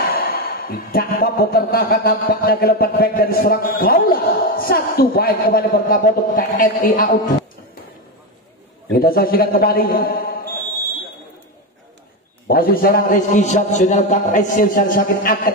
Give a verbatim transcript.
Tidak mampu tertahan nampaknya gelapan back dari serang Kaula. Satu baik kembali bertambah untuk T N I A U. Kita saksikan kembali. Masih serang Rizky Syamsuddin Kang Esir Syarsakin akan